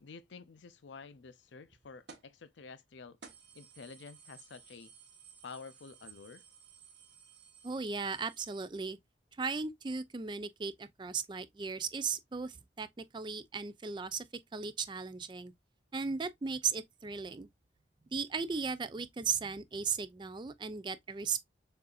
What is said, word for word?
Do you think this is why the search for extraterrestrial intelligence has such a powerful allure? Oh, yeah, absolutely. Trying to communicate across light years is both technically and philosophically challenging, and that makes it thrilling. The idea that we could send a signal and get a response